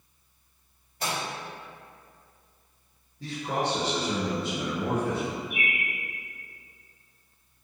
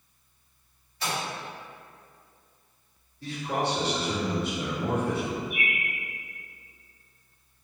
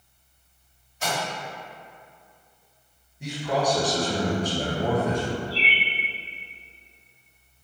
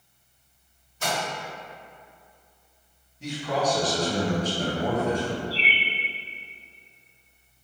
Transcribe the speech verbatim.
These processes are known as metamorphism.